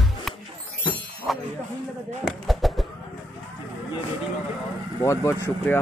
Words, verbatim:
बहुत बहुत शुक्रिया।